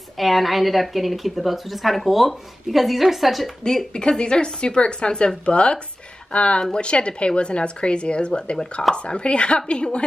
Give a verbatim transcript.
and I ended up getting to keep the books, which is kind of cool because these are such these, because these are super expensive books. Um, what she had to pay wasn't as crazy as what they would cost. So I'm pretty happy with